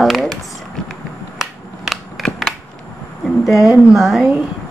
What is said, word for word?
palettes, and then my